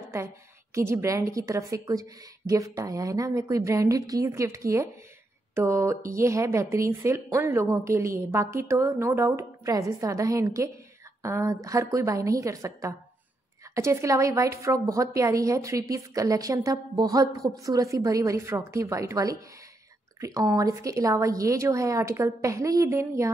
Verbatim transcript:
लगता है कि जी ब्रांड की तरफ से कुछ गिफ्ट आया है ना, हमें कोई ब्रांडेड चीज़ गिफ्ट की है, तो ये है बेहतरीन सेल उन लोगों के लिए। बाकी तो नो डाउट प्राइजेस ज़्यादा हैं इनके, आ, हर कोई बाय नहीं कर सकता। अच्छा, इसके अलावा ये वाइट फ्रॉक बहुत प्यारी है, थ्री पीस कलेक्शन था, बहुत खूबसूरत सी भरी भरी फ्रॉक थी वाइट वाली। और इसके अलावा ये जो है आर्टिकल पहले ही दिन या